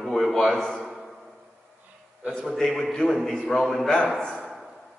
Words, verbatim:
who it was. That's what they would do in these Roman baths.